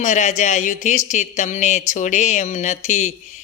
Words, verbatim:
રાજા યુધિષ્ઠિર તમને છોડે એમ નથી.